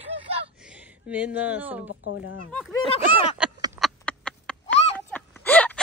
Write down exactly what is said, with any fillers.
Mais non, c'est le baqoula.